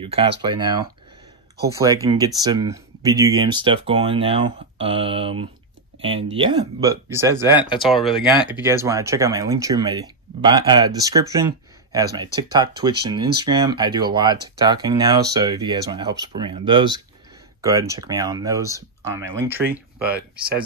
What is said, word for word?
do cosplay now. Hopefully I can get some video game stuff going now. Um, and yeah, but besides that, that's all I really got. If you guys want to check out my link to my uh, description, as my TikTok, Twitch, and Instagram. I do a lot of TikToking now, so if you guys want to help support me on those, go ahead and check me out on those on my link tree. But besides